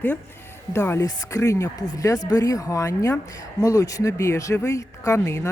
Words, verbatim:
Далі скриня пуф для зберігання, молочно-біжевий, тканина.